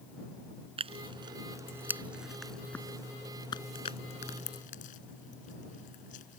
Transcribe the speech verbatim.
(no speech)